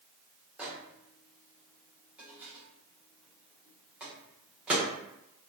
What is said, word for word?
(no speech)